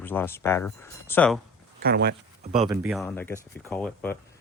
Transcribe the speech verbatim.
There's a lot of spatter. So kind of went above and beyond, I guess if you call it. But